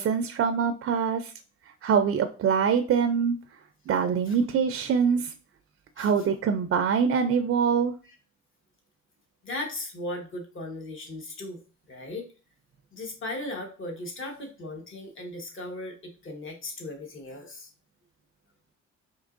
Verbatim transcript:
lessons from our past, how we apply them, their limitations, how they combine and evolve. That's what good conversations do, right? They spiral outward. You start with one thing and discover it connects to everything else.